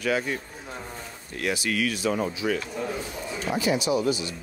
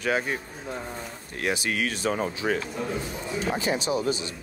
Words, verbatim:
jacket? Nah. Yeah, see, you just don't know drip. I can't tell if this is